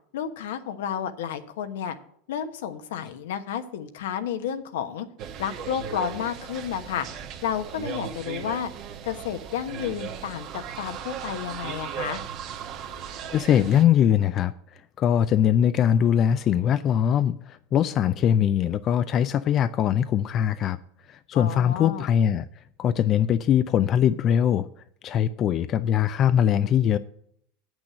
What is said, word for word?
ลูกค้าของเราอะหลายคนเนี่ยเริ่มสงสัยนะคะสินค้าในเรื่องของรักโลกร้อนมากขึ้นนะคะเราก็เลยอยากจะรู้ว่าเกษตรยั่งยืนต่างจากฟาร์มทั่วไปยังไงอะคะเกษตรยั่งยืนนะครับก็จะเน้นในการดูแลสิ่งแวดล้อมลดสารเคมีแล้วก็ใช้ทรัพยากรให้คุ้มค่าครับส่อ๋อวนฟาร์มทั่วไปอ่ะก็จะเน้นไปที่ผลผลิตเร็วใช้ปุ๋ยกับยาฆ่าแมลงที่เยอะ